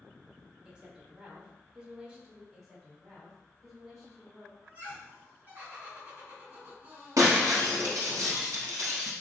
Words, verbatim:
Accepting Ralph, his relation to accepting Ralph, his relation to the world.